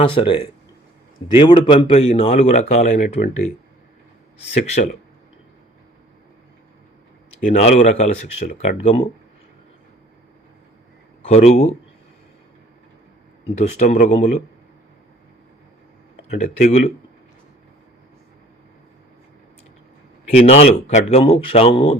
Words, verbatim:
సరే దేవుడు పంపే ఈ నాలుగు రకాలైనటువంటి శిక్షలు, ఈ నాలుగు రకాల శిక్షలు ఖడ్గము, కరువు, దుష్టమృగములు అంటే తెగులు, ఈ నాలుగు ఖడ్గము, క్షామము,